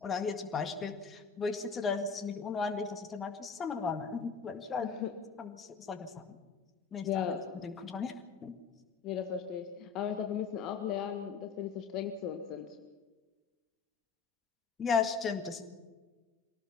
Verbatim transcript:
Oder hier zum Beispiel, wo ich sitze, da ist es ziemlich unordentlich, dass ich dann mal zusammenräume. Weil ich weiß, solche Sachen. Wenn ich ja. da mit dem kontrolliere. Nee, das verstehe ich. Aber ich glaube, wir müssen auch lernen, dass wir nicht so streng zu uns sind. Ja, stimmt. Das